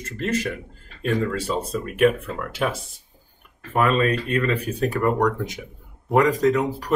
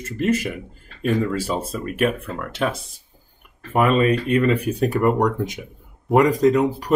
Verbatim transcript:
distribution in the results that we get from our tests. Finally, even if you think about workmanship, what if they don't put